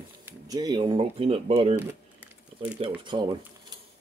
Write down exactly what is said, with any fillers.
jam, no peanut butter, but I think that was common.